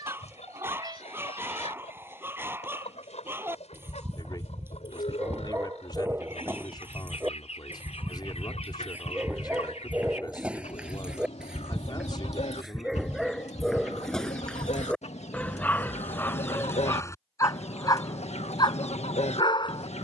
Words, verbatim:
They was the only representative of English authority in the place, as he had rubbed the shirt all over his head. I couldn't confess to who it was. I fancied that it was a man.